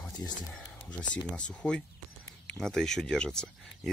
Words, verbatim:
Вот если уже сильно сухой, это еще держится.